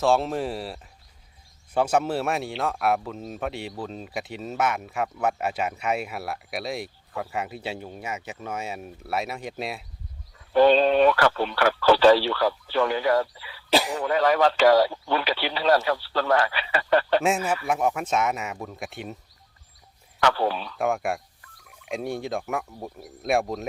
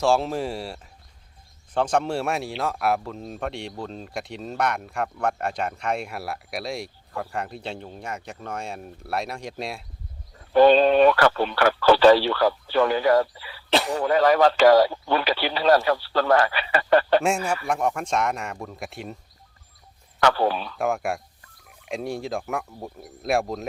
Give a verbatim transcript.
สองมือสองสามมือมานี่เนาะอ่าบุญพอดีบุญกฐินบ้านครับวัดอาจารย์ไข่หันละก็เลยค่อนข้างที่จะยุ่งยากจักน้อยอันหลายแนวเฮ็ดแน่โอ้ครับผมครับเข้าใจอยู่ครับช่วงนี้ก็โอ้หลายๆวัดก็บุญกฐินทั้งนั้นครับส่วนมากแม่ครับหลังออกพรรษาน่ะบุญกฐินครับผมแต่ว่าก็อันนี้อยู่ดอกเนาะแล้วบุญ